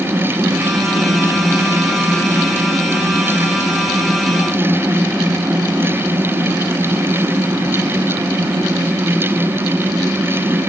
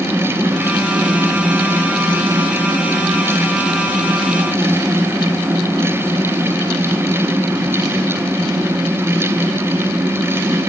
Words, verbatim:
(no speech)